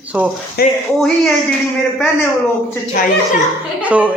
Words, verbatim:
सो ये ਉਹੀ है जी मेरे पहले व्लॉग च छाई सी सो